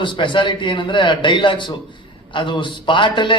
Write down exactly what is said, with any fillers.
speciality ಏನಂದ್ರೆ dialogues ಅದು spot ಅಲ್ಲೇ